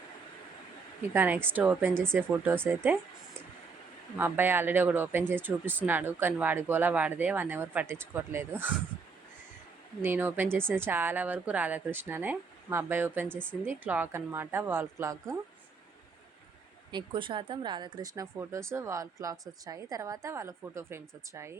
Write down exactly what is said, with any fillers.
ఇక next open చేసే photos అయితే మా అబ్బాయి ఆల్రెడీ ఒకటి ఓపెన్ చేసి చూపిస్తున్నాడు, కానీ వాడి గోల వాడిదే, వాడిని ఎవరు పట్టించుకోవట్లేదు. నేను ఓపెన్ చేసిన చాలా వరకు రాధాకృష్ణనే. మా అబ్బాయి ఓపెన్ చేసింది క్లాక్ అనమాట, వాల్ క్లాక్. ఎక్కువ శాతం రాధాకృష్ణ ఫొటోస్, వాల్ క్లాక్స్ వచ్చాయి. తర్వాత వాళ్ళ ఫోటో ఫ్రేమ్స్ వచ్చాయి.